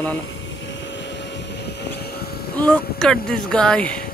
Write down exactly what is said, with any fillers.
Look at this guy.